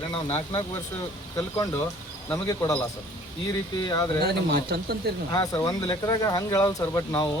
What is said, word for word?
ನಾವು ನಾಲ್ಕು ನಾಲ್ಕು ವರ್ಷ ಕಲ್ಕೊಂಡು ನಮಗೆ ಕೊಡಲ್ಲ ಸರ್. ಈ ರೀತಿ ಆದ್ರೆ ಹಾಂ ಸರ್ ಒಂದು ಲೆಕ್ಕದಾಗ ಹಂಗೆ ಹೇಳಲ್ಲ ಸರ್. ಬಟ್ ನಾವು